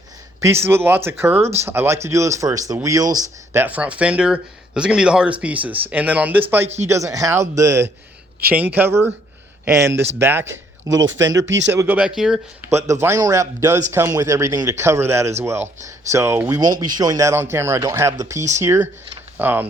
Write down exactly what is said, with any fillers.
Pieces with lots of curves, I like to do those first. The wheels, that front fender, those are gonna be the hardest pieces. And then on this bike, he doesn't have the chain cover and this back little fender piece that would go back here, but the vinyl wrap does come with everything to cover that as well. So we won't be showing that on camera. I don't have the piece here. Um,